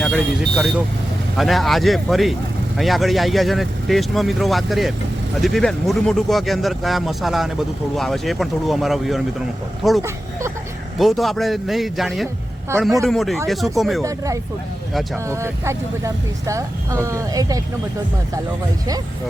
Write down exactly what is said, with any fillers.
આગળ વિઝિટ કરી દો અને આજે ફરી અહીંયા આગળ આવી ગયા છે અને ટેસ્ટમાં મિત્રો વાત કરીએ અદિતિબેન મોટું મોટું કહો કે અંદર કયા મસાલા અને બધું થોડું આવે છે એ પણ થોડું અમારા વ્યુઅર મિત્રોનું કહો થોડુંક બહુ તો આપણે નહીં જાણીએ પણ મોટી મોટી કે સૂકો મેવો ડ્રાય ફ્રૂટ અચ્છા ઓકે કાજુ બદામ પિસ્તા એ ટાઈપનો બધો જ મસાલો હોય છે